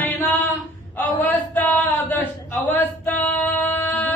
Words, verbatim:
अवस्था अवस्था